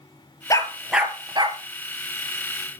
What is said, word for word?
(no speech)